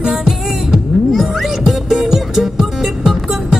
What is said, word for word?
(no speech)